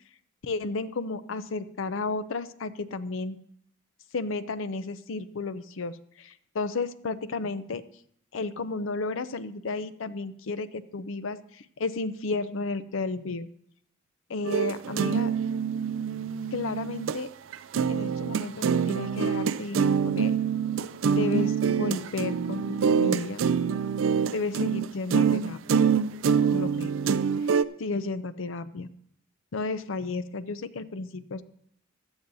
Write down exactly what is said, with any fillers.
tienden como a acercar a otras a que también se metan en ese círculo vicioso. Entonces, prácticamente, él como no logra salir de ahí, también quiere que tú vivas ese infierno en el que él vive. Eh, amiga, claramente en estos momentos tú tienes que dejar de vivir con él, debes volver con tu familia, debes seguir yendo a terapia, por lo menos, sigue yendo a terapia, no desfallezcas. Yo sé que al principio es